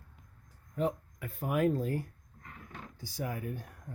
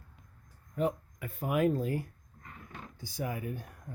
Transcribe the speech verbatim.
Well, I finally decided